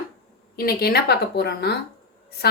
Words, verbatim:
இன்னைக்கு என்ன பார்க்க போறோம்னா